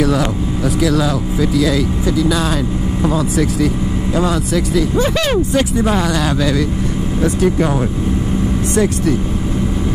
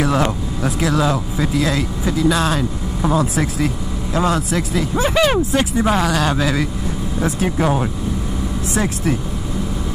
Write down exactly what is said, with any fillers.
Get low. Let's get low. fifty-eight, fifty-nine. Come on, sixty. Come on, sixty. Woohoo! sixty mile an hour, baby. Let's keep going. sixty.